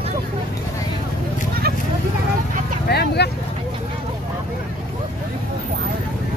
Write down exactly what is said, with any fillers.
Bé em bước.